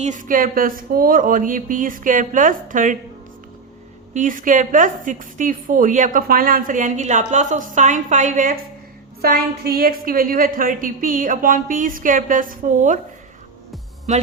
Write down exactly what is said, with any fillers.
P square plus four और ये P square plus third P square plus sixty four, ये आपका final answer, यानी कि Laplace of sine five x sine three x की value है thirty P upon P square plus four